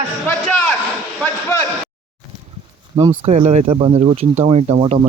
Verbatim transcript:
ನಮಸ್ಕಾರ ಎಲ್ಲ ರೈತ ಬಂಧುಗಳಿಗೂ ಚಿಂತಾಮಣಿ ಟೊಮೊಟೊ